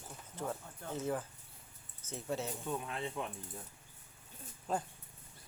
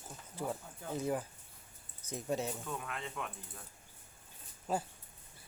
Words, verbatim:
จวดนี่ดีว่ะสีกระแดงโทรมาหาเจ้าพ่อดีจ้ะมา